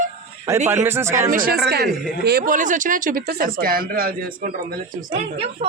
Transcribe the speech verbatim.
అది permission scan. ఏ police వచ్చినా చూపిస్తే సరిపోతుంది.